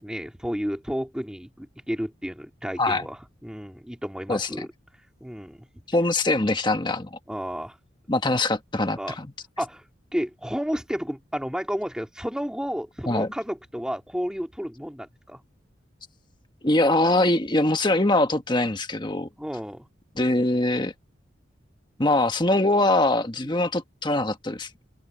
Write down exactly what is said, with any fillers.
ね、そういう遠くに行く、行けるっていう体験はい。は、うん、いいと思います。そうですね。うん。ホームステイもできたんで、あの、あまあ楽しかったかなってあ、感じです。あ、あ、で、ホームステイ僕、あの、毎回思うんですけど、その後、そのは家族とは交流を取るもんなんですか？い。いやー、いいや、もちろん今は撮ってないんですけど、うん。で、まあ、その後は自分は撮、撮らなかったです。